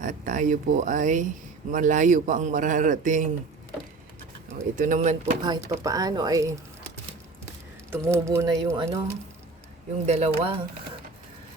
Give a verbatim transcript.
At tayo po ay malayo pa ang mararating. O, ito naman po kahit papaano ay tumubo na yung ano, yung dalawa.